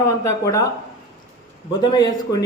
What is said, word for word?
అంతా కూడా బుధమ వేసుకొని